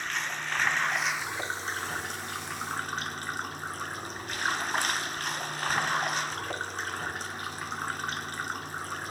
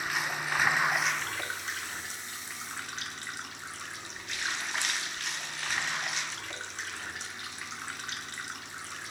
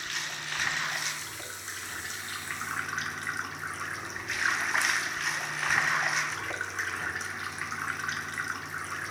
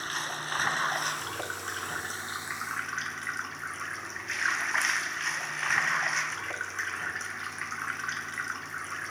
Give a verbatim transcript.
(no speech)